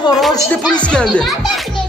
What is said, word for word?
Var, ağaç içinde polis geldi.